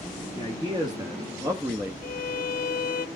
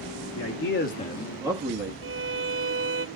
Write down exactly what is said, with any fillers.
The ideas then of relate